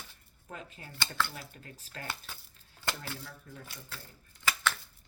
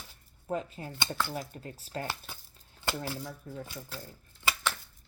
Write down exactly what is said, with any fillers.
What can the collective expect during the Mercury retrograde?